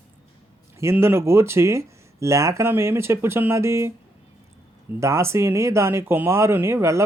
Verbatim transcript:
ఇందును గూర్చి లేఖనం ఏమి చెప్పుచున్నది? దాసిని దాని కుమారుని వెళ్ళ